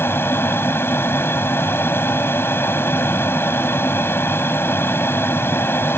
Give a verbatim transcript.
(no speech)